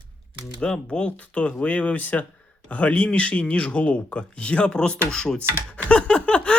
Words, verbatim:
Да, болт то виявився галіміший, ніж головка. Я просто в шоці.